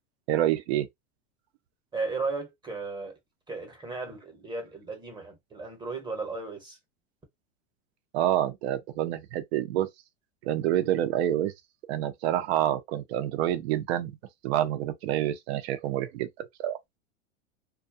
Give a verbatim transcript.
ايه رأيك في ايه؟ آه، ايه رأيك آه، كالخناقة اللي هي القديمة، يعني الاندرويد ولا الاي او اس؟ اه انت بتاخدنا في الحتة دي. بص، الاندرويد ولا الاي او اس؟ انا بصراحة كنت اندرويد جدا، بس بعد ما جربت الاي او اس انا شايفه مريح جدا بصراحة.